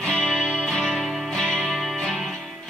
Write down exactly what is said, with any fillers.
(no speech)